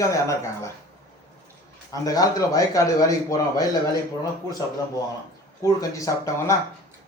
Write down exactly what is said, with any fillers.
யாரா இருக்காங்களா? அந்த காலத்தில் வயக்காடு வேலைக்கு போகிறோம், வயலில் வேலைக்கு போகிறோம்னா கூழ் சாப்பிட்டு தான் போவாங்களாம். கூழ் கஞ்சி சாப்பிட்டாங்கன்னா